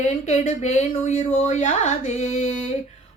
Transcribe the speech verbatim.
கெடுவேன் உயிர் ஓயாதே